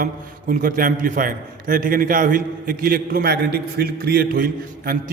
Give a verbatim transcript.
कोण करते ॲम्प्लिफायर. त्या ठिकाणी काय होईल, एक इलेक्ट्रोमॅग्नेटिक फील्ड क्रिएट होईल आणि